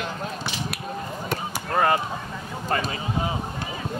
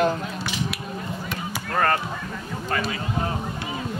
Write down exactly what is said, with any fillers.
We're up, finally.